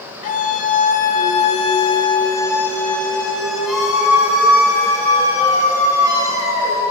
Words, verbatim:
(no speech)